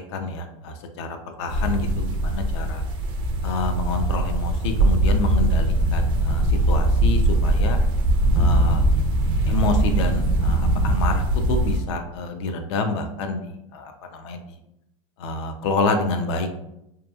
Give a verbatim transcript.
kan ya, eee, secara perlahan gitu gimana cara, eee, mengontrol emosi kemudian mengendalikan, eee, situasi supaya, eee, emosi dan, eee, apa, amarahku tuh bisa, eee, diredam bahkan di, eee, apa namanya, di, eee, kelola dengan baik.